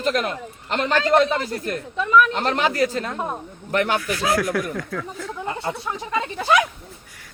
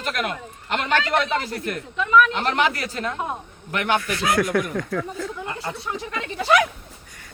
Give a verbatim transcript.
কেন আমার মা কিভাবে তাবিজ দিছে আমার মা দিয়েছে না ভাই মাপ চাইছে সংসার করে কি